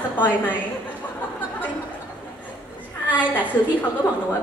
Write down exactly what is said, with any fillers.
สปอยไหมใช่แต่คือพี่เขาก็บอกหนูว่า